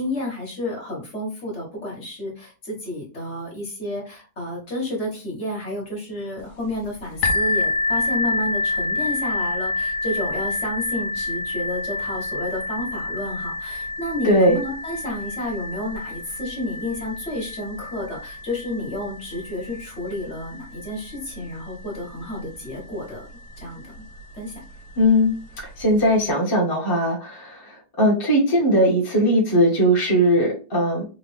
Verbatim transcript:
经验还是很丰富的，不管是自己的一些，呃，真实的体验，还有就是后面的反思，也发现慢慢地沉淀下来了，这种要相信直觉的这套所谓的方法论哈。那你能不对。能分享一下，有没有哪一次是你印象最深刻的，就是你用直觉去处理了哪一件事情，然后获得很好的结果的这样的分享？嗯，现在想想的话，呃，最近的一次例子就是，呃